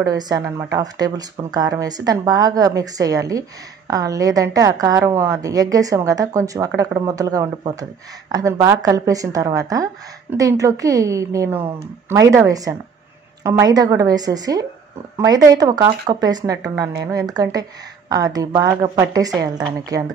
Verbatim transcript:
పొడి వేసాను అనమాట. హాఫ్ టేబుల్ స్పూన్ కారం వేసి దాన్ని బాగా మిక్స్ చేయాలి. లేదంటే ఆ కారం అది ఎగ్ వేసాము కదా, కొంచెం అక్కడక్కడ ముద్దలుగా ఉండిపోతుంది. అది బాగా కలిపేసిన తర్వాత దీంట్లోకి నేను మైదా వేసాను. ఆ మైదా కూడా వేసేసి, మైదా అయితే ఒక హాఫ్ కప్ వేసినట్టున్నాను నేను, ఎందుకంటే అది బాగా పట్టేసేయాలి దానికి. అందుకే